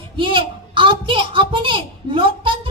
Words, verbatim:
ये आपके अपने लोकतंत्र